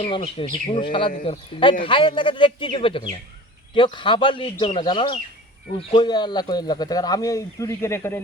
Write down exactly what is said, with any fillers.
মানুষ পেয়েছি কোনো সালা দিত না। এই ভাইয়ের লাগাতে দেখতে দিবে তো না, কেউ খাবার লিখত না জানো, কই আল্লাহ কই আল্লাহ করতে। আমি চুরি করে করে